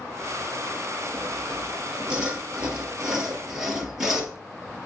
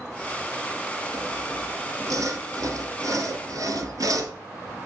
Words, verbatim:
(no speech)